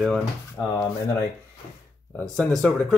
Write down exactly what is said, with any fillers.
doing. Um, and then I uh, send this over to Chris.